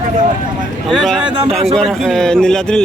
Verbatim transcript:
আমরা টাঙ্গুয়ার নীলাদ্রি